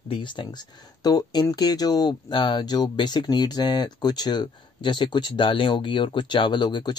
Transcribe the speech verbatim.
These things. तो इनके जो जो बेसिक नीड्स हैं, कुछ जैसे कुछ दालें होगी और कुछ चावल हो गए, कुछ